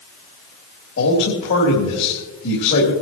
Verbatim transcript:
all took part in this, the excitement.